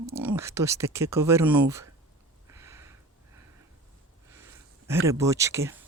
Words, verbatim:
Хтось таки ковернув грибочки.